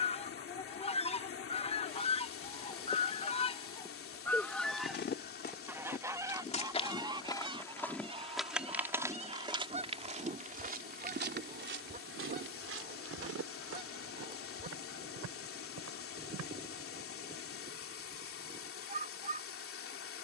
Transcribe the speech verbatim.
(no speech)